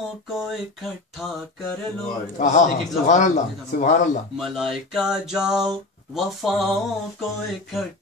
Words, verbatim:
को इकट्ठा कर लो। सुभान अल्लाह, सुभान अल्लाह। मलाइका जाओ वफाओं को इकट्ठा